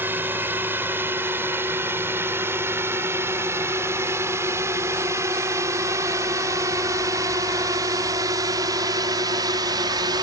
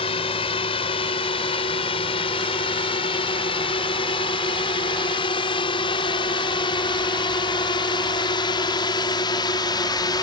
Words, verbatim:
(no speech)